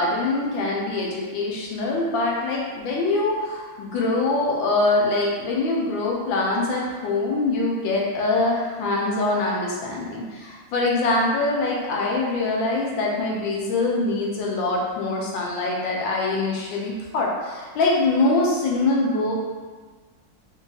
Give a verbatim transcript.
garden can be educational, but like when you grow uh, like when you grow plants at home, you get a hands-on understanding. For example, like I realized that my basil needs a lot more sunlight that I initially thought. Like no single book